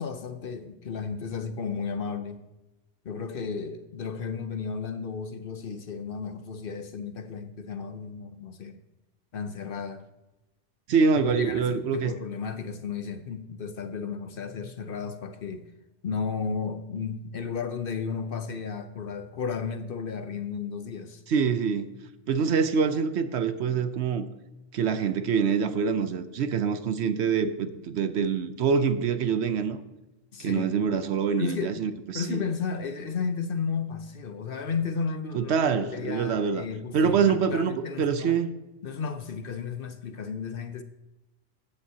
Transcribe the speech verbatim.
bastante que la gente sea así como muy amable. Yo creo que de lo que hemos venido hablando vos y yo, sí, si hay una mejor sociedad es permita que la gente sea amable, no, no sé, tan cerrada. Sí, no, Cuando igual yo, llegan ese yo creo tipo de que problemáticas que uno dice, "Mm, entonces tal vez lo mejor sea ser cerrados para que no, mm, el lugar donde vivo no pase a cobrar- cobrarme el doble de arriendo en dos días". sí, sí. Pues no sé, es que igual siento que tal vez puede ser como que la gente que viene de afuera, no sé, sí, que sea más consciente de, pues, de- del- todo lo que implica que ellos vengan, ¿no? Que no es de Sí. verdad solo Pero venir es y ya, que, sino que pues pero es que sí. pensar, e- esa gente está en modo paseo. O sea, obviamente eso no, no, no, no Total, es verdad, debería es verdad. eh, Pero no puede ser, no justificar, puede, pero, no, realmente no pero es es una, que, no es una justificación, es una explicación de esa gente.